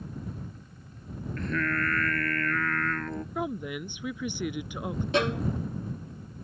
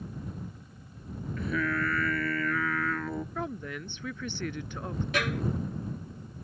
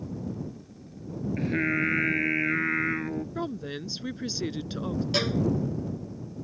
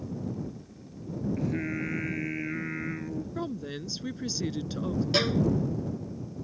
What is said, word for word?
From thence we proceeded to Oxford.